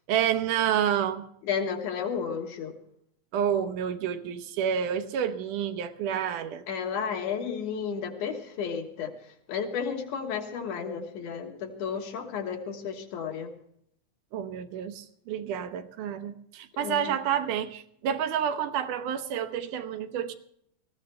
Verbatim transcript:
É, não. É, não, que ela é um anjo. Oh, meu Deus do céu, eu sou linda, Clara. Ela é linda, perfeita. Mas depois a gente conversa mais, minha filha. Eu tô chocada com sua história. Oh, meu Deus. Obrigada, Clara. Mas ela já Hum. tá bem. Depois eu vou contar pra você o testemunho que eu